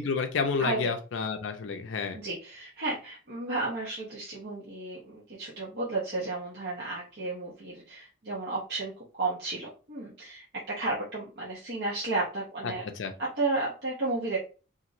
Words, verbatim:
এগুলো মানে কেমন লাগে হারিয়ে আপনার আসলে? হ্যাঁ। জি। হ্যাঁ, উম ভা আমার আসলে দৃষ্টিভঙ্গি উম কিছুটা বদলেছে। যেমন ধরেন আগে মুভির যেমন অপশন খুব কম ছিল। হুম? একটা খারাপ একটা মানে সিন আসলে আপনার মানে আচ্ছা, আচ্ছা। আপনার আপনি একটা মুভি দেখ